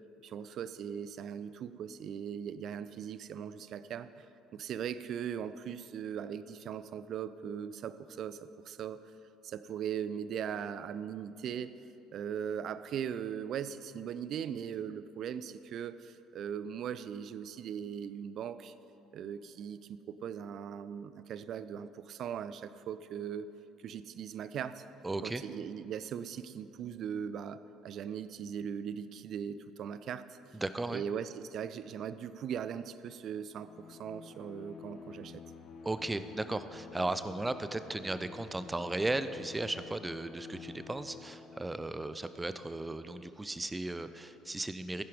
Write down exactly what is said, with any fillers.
Puis en soi, c'est c'est rien du tout, quoi. C'est il y a il y a rien de physique, c'est vraiment juste lacquer. Donc c'est vrai qu'en plus, heu, avec différentes enveloppes, heu, ça pour ça, ça pour ça, ça pourrait m'aider à à me limiter. Heu, après, heu, ouais, c'est c'est une bonne idée, mais heu, le problème, c'est que, heu, moi, j'ai j'ai aussi des une banque, heu, qui qui me propose un un cashback de un pour cent à chaque fois que que j'utilise ma carte. Donc OK. il y a il y a ça aussi qui me pousse de, bah, à jamais utiliser le les liquides et tout le temps ma carte. D'accord, ouais. Et ouais, c'est c'est vrai que j'ai j'aimerais du coup garder un petit peu ce ce un pour cent sur, heu, quand quand j'achète. OK, d'accord. Alors à ce moment-là, peut-être tenir des comptes en temps réel, tu sais, à chaque fois de de ce que tu dépenses. Heu, ça peut être, heu, donc du coup, si c'est, heu, si c'est numérique